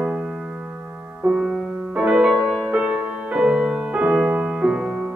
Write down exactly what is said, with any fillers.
(no speech)